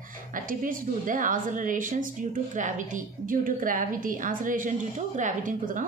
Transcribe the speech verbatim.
Activities do the accelerations due to gravity. Due to gravity. Acceleration due to gravity.